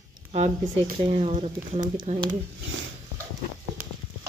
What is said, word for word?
आग भी सेक रहे हैं और अभी खाना भी खाएंगे।